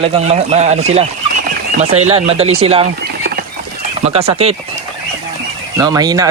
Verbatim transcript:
Talagang ma, ma, ano sila, masailan, madali silang magkasakit. No, mahina